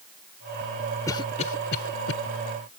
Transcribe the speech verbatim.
(no speech)